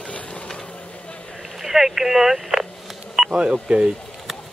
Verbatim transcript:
じゃあ行きます。はい、オッケー。